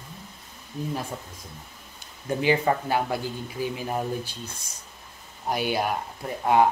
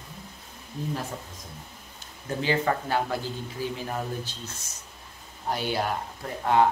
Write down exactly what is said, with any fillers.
yung nasa prison. The mere fact na ang magiging criminologies ay uh, pre, uh,